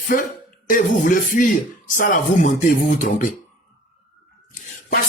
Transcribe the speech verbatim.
feu et vous voulez fuir. Ça là, vous mentez, vous vous trompez. Parce